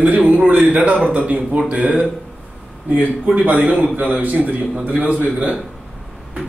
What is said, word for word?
மாதிரி உங்களுடைய data birth நீங்க போட்டு நீங்க கூட்டி பாத்தீங்கன்னா உங்களுக்கான விஷயம் தெரியும். நான் தெளிவாக சொல்லியிருக்கிறேன்.